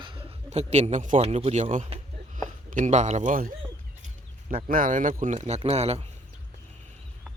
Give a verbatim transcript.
ทั้งเตียนทั้งฟอนด้วยผู้เดียวเอาเป็นบาแล้วบ่หนักหน้าแล้วนะคุณหนักหน้าแล้ว